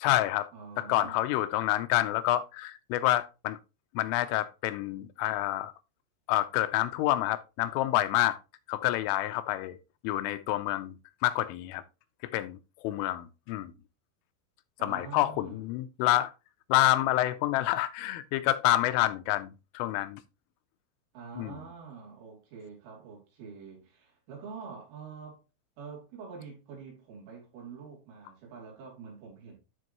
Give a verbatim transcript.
ใช่ครับแต่ก่อนเขาอยู่ตรงนั้นกันแล้วก็เรียกว่ามันมันน่าจะเป็นเอ่อเอ่อเกิดน้ำท่วมครับน้ำท่วมบ่อยมากเขาก็เลยย้ายเข้าไปอยู่ในตัวเมืองมากกว่านี้ครับที่เป็นคูเมืองอืมสมัยพ่อขุนละรามอะไรพวกนั้นละที่ก็ตามไม่ทันกันช่วงนั้นอ่าโอเคครับโอเคแล้วก็เออเออพี่ปอพอดีพอดีผมไปค้นรูปมาใช่ป่ะแล้วก็เหมือนผมเห็น